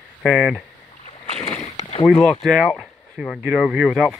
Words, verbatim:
And we lucked out. See if I can get over here without